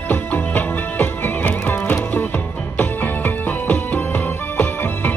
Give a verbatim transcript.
(no speech)